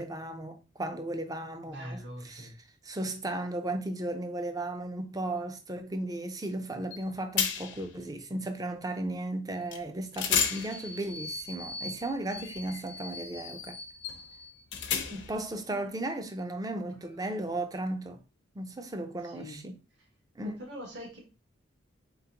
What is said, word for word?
volevamo, quando volevamo, bello, sì. sostando quanti giorni volevamo in un posto e quindi sì, lo fa- l'abbiamo fatto un po' così, senza prenotare niente ed è stato un viaggio bellissimo e siamo arrivati fino a Santa Maria di Leuca. Un posto straordinario, secondo me molto bello, Otranto. Non so se lo Sì. conosci. Mm. Eh, però lo sai che